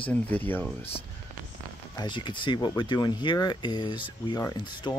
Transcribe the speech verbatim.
and videos. As you can see, what we're doing here is we are installing